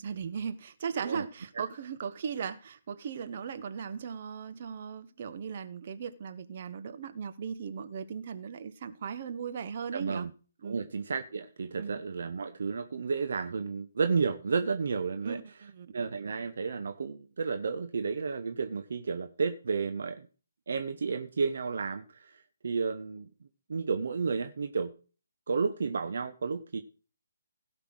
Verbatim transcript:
Gia đình em, chắc chắn là có kh có khi là có khi là nó lại còn làm cho cho, kiểu như là, cái việc làm việc nhà nó đỡ nặng nhọc đi thì mọi người tinh thần nó lại sảng khoái hơn, vui vẻ hơn Dạ ấy nhỉ? vâng, đúng Ừm. rồi, chính xác chị ạ. Thì thật ra Ừm. là mọi thứ nó cũng dễ dàng hơn rất nhiều, rất rất nhiều lần Ừm, đấy. ừm. Nên là thành ra em thấy là nó cũng rất là đỡ, thì đấy là cái việc mà khi, kiểu là, Tết về mà em với chị em chia nhau làm, thì, ờ, như kiểu, mỗi người nhá, như kiểu, có lúc thì bảo nhau, có lúc thì